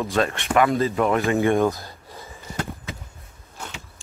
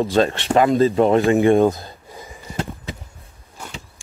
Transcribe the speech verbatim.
Expanded, boys and girls.